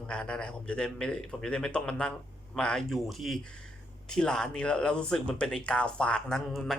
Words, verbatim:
งานได้นะผมจะได้ไม่ผมจะได้ไม่ต้องมานั่งมาอยู่ที่ที่ร้านนี้แล้วแล้วรู้สึกมันเป็นไอ้กาวฝากนั่งนั่ง